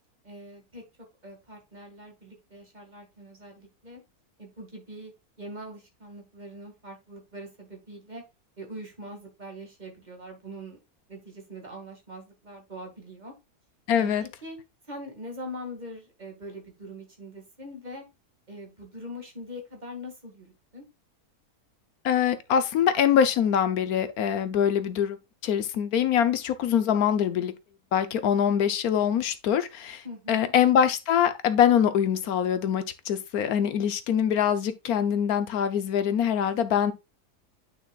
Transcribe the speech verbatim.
Eee, pek çok, eee, partnerler birlikte yaşarlarken özellikle, eee, bu gibi yeme alışkanlıklarının farklılıkları sebebiyle, eee, uyuşmazlıklar yaşayabiliyorlar. Bunun neticesinde de anlaşmazlıklar doğabiliyor. Eee, Evet. peki sen ne zamandır, eee, böyle bir durum içindesin ve, eee, bu durumu şimdiye kadar nasıl yürüttün? Eee, aslında en başından beri, eee, böyle bir durum içerisindeyim. Yani, biz çok uzun zamandır birlikteyiz. Belki on on beş yıl olmuştur. Hı Eee, hı. en başta, eee, ben ona uyum sağlıyordum açıkçası. Hani, ilişkinin birazcık kendinden taviz vereni herhâlde ben